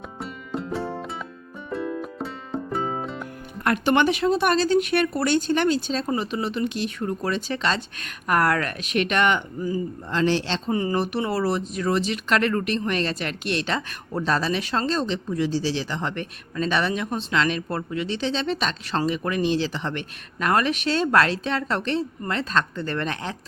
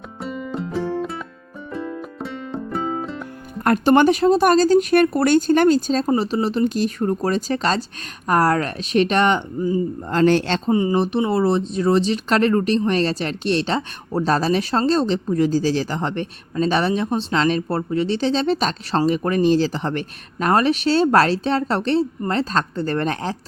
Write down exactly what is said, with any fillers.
আর তোমাদের সঙ্গে তো আগের দিন শেয়ার করেইছিলাম ইচ্ছের এখন নতুন নতুন কি শুরু করেছে কাজ, আর সেটা মানে এখন নতুন ও রোজ রোজকারে রুটিন হয়ে গেছে আর কি। এটা ওর দাদানের সঙ্গে ওকে পুজো দিতে যেতে হবে, মানে দাদান যখন স্নানের পর পুজো দিতে যাবে তাকে সঙ্গে করে নিয়ে যেতে হবে, না হলে সে বাড়িতে আর কাউকে মানে থাকতে দেবে না। এত